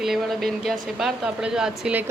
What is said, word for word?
સિલાઈવાળા બેન ગયા છે બહાર, તો આપણે જો આજ સિલાઈ